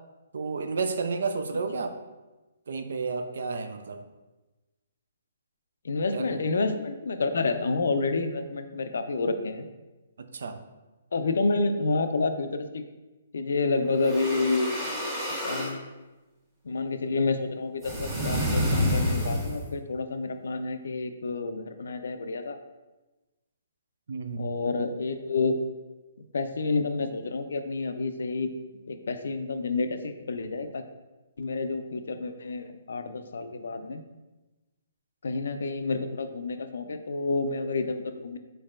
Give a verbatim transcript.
तो इन्वेस्ट करने का सोच रहे हो क्या आप कहीं पे, या क्या है मतलब? क्या इन्वेस्टमेंट कुछ? इन्वेस्टमेंट मैं करता रहता हूँ, ऑलरेडी इन्वेस्टमेंट मेरे काफ़ी हो रखे हैं। अच्छा। अभी तो मैं, हाँ, थोड़ा फ्यूचरिस्टिक चीज़ें लगभग अभी अ, मान के चलिए, मैं सोच रहा हूँ कि दस वर्ष बाद या पाँच वर्ष बाद फिर थोड़ा सा मेरा प्लान है कि एक घर बनाया जाए बढ़िया सा। हम्म। और एक पैसिव इनकम मैं सोच रहा हूँ कि अपनी अभी से ही एक पैसिव इनकम जनरेट ऐसी कर ली जाए, ताकि मेरे जो फ्यूचर में आठ दस साल के बाद में कहीं ना कहीं मेरे को थोड़ा घूमने का शौक है, तो मैं अगर इधर उधर घूमने